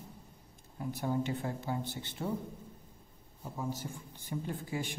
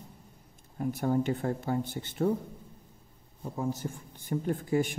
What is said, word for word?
and seventy-five point six two. Upon simplification